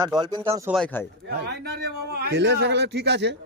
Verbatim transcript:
Dolphin তো সবাই খায় খেলে সেগুলো ঠিক আছে।